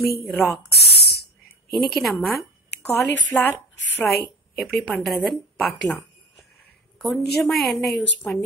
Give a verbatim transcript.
Me rocks. இன்னைக்கு நம்ம cauliflower fry எப்படி பண்ணுறதுன்னு பார்க்கலாம். கொஞ்சமாக எண்ணெய் யூஸ் பண்ணி